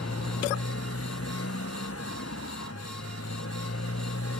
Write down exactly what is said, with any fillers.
(no speech)